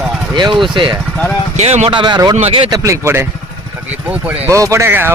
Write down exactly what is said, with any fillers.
એવું છે કેવી મોટા ભાઈ રોડ માં કેવી તકલીફ પડે? તકલીફ બહુ પડે બહુ પડે કે